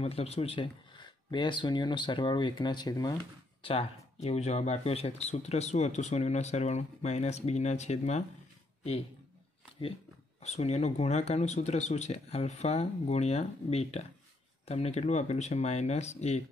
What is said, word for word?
मतलब શું છે બે શૂન્યનો સરવાળો એકના છેદમાં ચાર એવું જવાબ આપ્યો છે। તો સૂત્ર શું હતું શૂન્યનો સરવાળો માઇનસ બીના છેદમાં એ। શૂન્યનો ગુણાકારનું સૂત્ર શું છે આલ્ફા ગુણ્યા બીટા। તમને કેટલું આપેલું છે માઇનસ એક